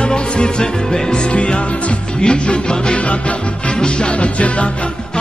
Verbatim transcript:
Rosnice bez kwijat i čupa mi lata, šarak će data.